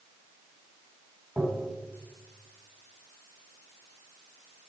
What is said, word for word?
(no speech)